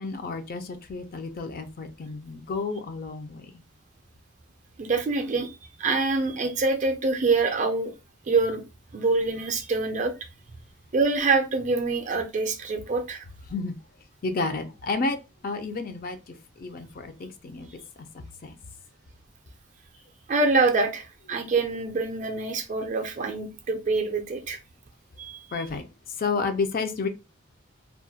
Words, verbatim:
or just a treat, a little effort can go a long way. Definitely. I am excited to hear how your Bolignese turned out. You will have to give me a taste report. You got it. I might uh, even invite you f- even for a tasting if it's a success. I would love that. I can bring a nice bottle of wine to pair with it. Perfect. So uh, besides the